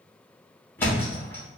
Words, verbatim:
(no speech)